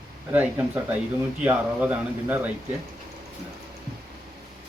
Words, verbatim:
ഒരു ഐറ്റംസ് കേട്ടോ. ഇരുന്നൂറ്റി അറുപതാണ് ഇതിൻ്റെ റേറ്റ്.